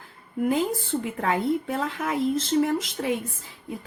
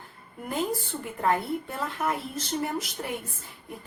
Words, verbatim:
nem subtrair pela raiz de menos três. Então,